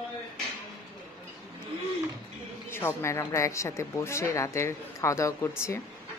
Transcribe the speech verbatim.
সব ম্যাডামরা একসাথে বসে রাতের খাওয়া দাওয়া করছি।